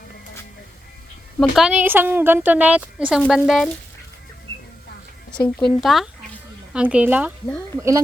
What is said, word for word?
Magkano yung isang ganto net? Isang bandel? fifty? Ang kilo? Ilang